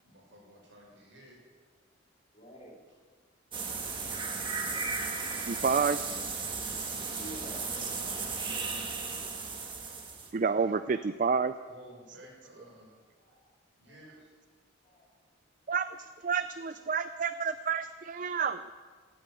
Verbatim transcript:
Five. We got over fifty-five. That was clutch. He was right there for the first down.